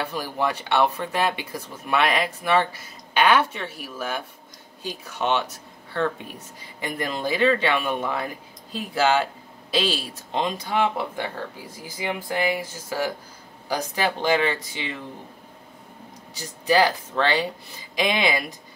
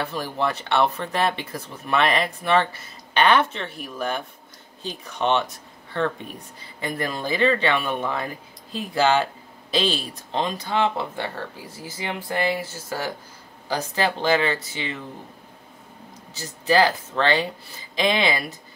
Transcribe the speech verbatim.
Definitely watch out for that, because with my ex-narc, after he left, he caught herpes. And then later down the line, he got AIDS on top of the herpes. You see what I'm saying? It's just a, a step ladder to just death, right? And